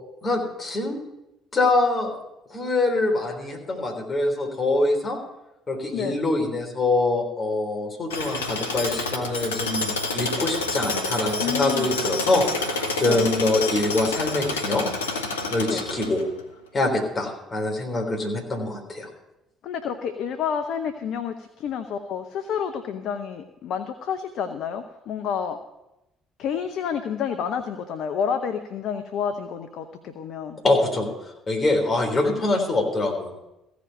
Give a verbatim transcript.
그냥 진짜 후회를 많이 했던 것 같아요. 그래서 더 이상 그렇게 네. 일로 인해서 어, 소중한 가족과의 시간을 좀 잃고 싶지 않다라는 생각이 들어서 좀 더 일과 삶의 균형을 지키고 해야겠다라는 생각을 좀 했던 것 같아요. 근데 그렇게 일과 삶의 균형을 지키면서 스스로도 굉장히 만족하시지 않나요? 뭔가 개인 시간이 굉장히 많아진 거잖아요. 워라밸이 굉장히 좋아진 거니까 어떻게 보면. 어, 그쵸. 이게 아 이렇게 표현할 수가 없더라고요.